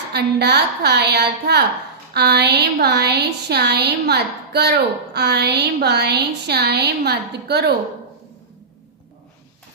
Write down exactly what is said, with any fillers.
अंडा खाया था। आए बाएं शाएं मत करो, आए बाएं शाएं मत करो।